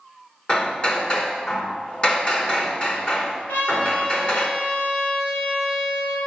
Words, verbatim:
(no speech)